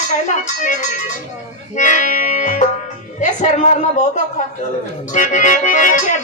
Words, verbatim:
ਕਹਿੰਦਾ ਇਹ ਸਿਰ ਮਾਰਨਾ ਬਹੁਤ ਔਖਾ।